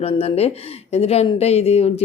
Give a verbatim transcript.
ఉందండి. ఎందుకంటే ఇది